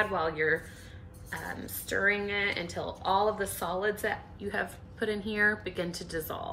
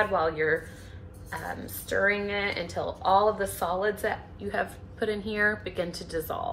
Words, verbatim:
while you're um, stirring it until all of the solids that you have put in here begin to dissolve.